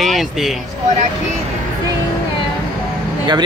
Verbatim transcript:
Gente. Por aqui. Sim, é.